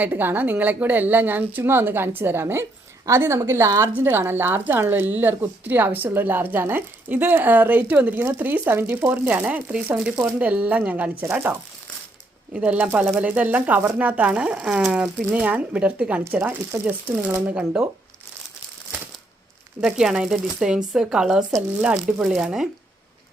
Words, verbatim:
ആയിട്ട് കാണാം. നിങ്ങളെ കൂടെ എല്ലാം ഞാൻ ചുമ്മാ ഒന്ന് കാണിച്ചു തരാമേ. ആദ്യം നമുക്ക് ലാർജിൻ്റെ കാണാം. ലാർജ് ആണല്ലോ എല്ലാവർക്കും ഒത്തിരി ആവശ്യമുള്ള ലാർജാണ്. ഇത് റേറ്റ് വന്നിരിക്കുന്നത് ത്രീ സെവൻറ്റി ഫോറിൻ്റെ ആണ്. ത്രീ സെവൻറ്റി ഫോറിൻ്റെ എല്ലാം ഞാൻ കാണിച്ചു തരാം കേട്ടോ. ഇതെല്ലാം പല പല ഇതെല്ലാം കവറിനകത്താണ്. പിന്നെ ഞാൻ വിടർത്തി കാണിച്ചു തരാം. ഇപ്പം ജസ്റ്റ് നിങ്ങളൊന്ന് കണ്ടു. ഇതൊക്കെയാണ് അതിൻ്റെ ഡിസൈൻസ്, കളേഴ്സ് എല്ലാം അടിപൊളിയാണ്.